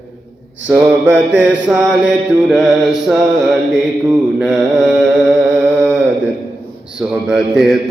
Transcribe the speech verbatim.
Sohbet saletü resalikuna Sohbet